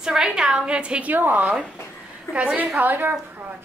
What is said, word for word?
So right now I'm going to take you along. Guys, we're probably do our project.